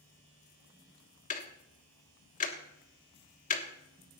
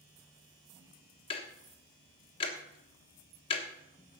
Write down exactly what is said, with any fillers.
(no speech)